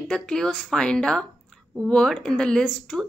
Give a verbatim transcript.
The clues find a word in the list to